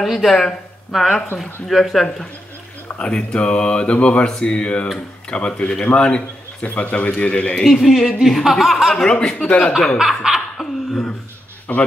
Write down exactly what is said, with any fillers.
Ridere, ma racconta, divertente. Ha detto, dopo farsi uh, capato delle mani, si è fatta vedere lei. I piedi. Però mi sputare addosso.